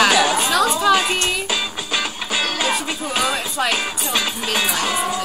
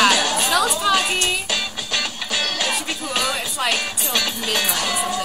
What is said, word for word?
Snows party. It should be cool. It's like till midnight or something.